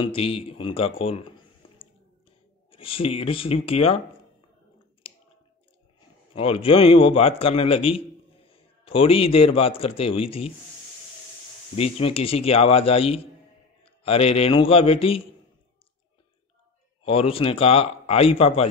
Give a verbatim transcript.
थी उनका call receive किया और जो ही वो बात करने लगी, थोड़ी देर बात करते हुई थी, बीच में किसी की आवाज़ आई, अरे रेणुका बेटी, और उसने कहा आई पापा